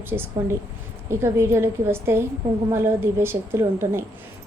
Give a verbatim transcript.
చేసుకోండి. ఇక వీడియోలోకి వస్తే కుంకుమలో దివ్య శక్తులు ఉంటున్నాయి.